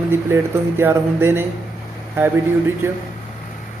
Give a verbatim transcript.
ਦੀ plate ਤੋਂ ਹੀ ਤਿਆਰ ਹੁੰਦੇ ਨੇ ਹੈਵੀ ਡਿਊਟੀ 'ਚ।